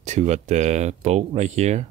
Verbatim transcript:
to at the boat right here.